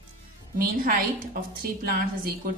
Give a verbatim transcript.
Mean height of three plants is equal